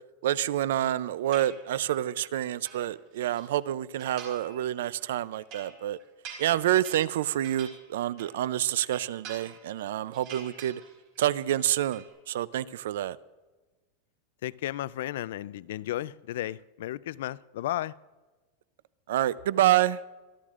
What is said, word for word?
let you in on what I sort of experienced. But yeah, I'm hoping we can have a, a really nice time like that. But yeah, I'm very thankful for you on th- on this discussion today, and I'm hoping we could talk again soon. So thank you for that. Take care, my friend, and, and enjoy the day. Merry Christmas. Bye bye. All right, goodbye.